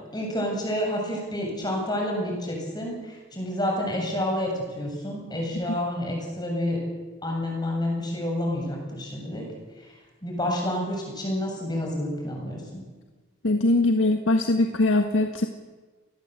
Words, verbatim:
İlk önce hafif bir çantayla mı gideceksin? Çünkü zaten eşyalı ev tutuyorsun. Eşya hani ekstra bir annem annem bir şey yollamayacaktır şimdilik. Bir başlangıç için nasıl bir hazırlık planlıyorsun? Dediğin gibi ilk başta bir kıyafet